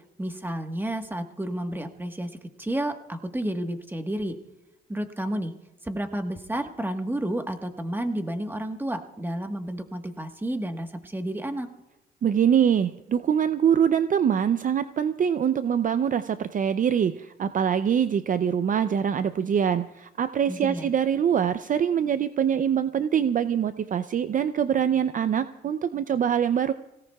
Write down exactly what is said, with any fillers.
Misalnya saat guru memberi apresiasi kecil, aku tuh jadi lebih percaya diri. Menurut kamu nih, seberapa besar peran guru atau teman dibanding orang tua dalam membentuk motivasi dan rasa percaya diri anak? Begini, dukungan guru dan teman sangat penting untuk membangun rasa percaya diri, apalagi jika di rumah jarang ada pujian. Penting ya? Apresiasi dari luar sering menjadi penyeimbang penting bagi motivasi dan keberanian anak untuk mencoba hal yang baru.